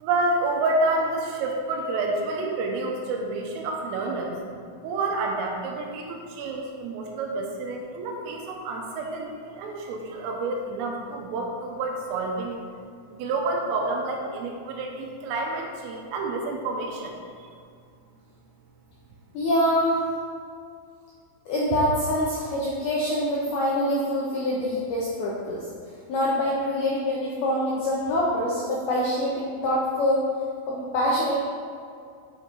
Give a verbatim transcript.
Well, over time, this shift could gradually produce generation of learners who are adaptability to change, emotional resilient in the face of uncertainty, and social aware enough to work towards solving global problems like inequality, climate change, and misinformation. Yeah, in that sense, education could finally fulfill its deepest purpose, not by creating uniform exam toppers, but by shaping thoughtful, compassionate